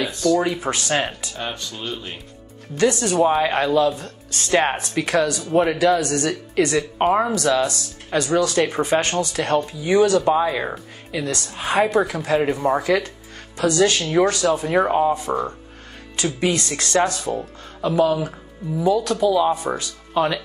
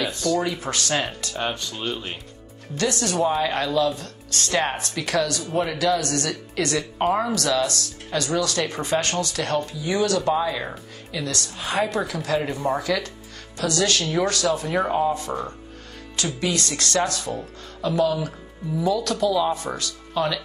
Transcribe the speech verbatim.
forty percent. Absolutely. This is why I love stats, because what it does is it is it arms us as real estate professionals to help you as a buyer in this hyper-competitive market position yourself and your offer to be successful among multiple offers on